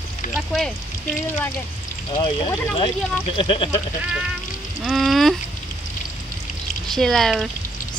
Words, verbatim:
Là quê, từ đi là kìa. Ờ, vậy đấy. Ừ. She là